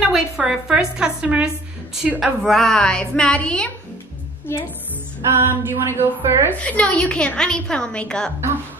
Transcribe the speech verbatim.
I'm gonna wait for our first customers to arrive. Maddie? Yes? Um, do you wanna go first? No, you can't. I need to put on makeup. Oh,